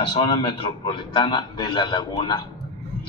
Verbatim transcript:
la zona metropolitana de La Laguna.